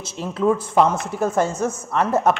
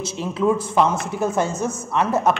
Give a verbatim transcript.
which includes pharmaceutical sciences and applied